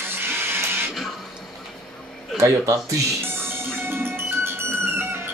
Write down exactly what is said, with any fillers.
Gaviota.